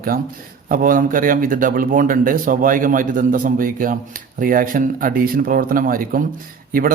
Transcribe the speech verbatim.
അപ്പോൾ നമുക്കറിയാം ഇത് ഡബിൾ ബോണ്ട് ഉണ്ട്. സ്വാഭാവികമായിട്ട് ഇതെന്താ സംഭവിക്കുക? Reaction addition പ്രവർത്തനമായിരിക്കും. ഇവിടെ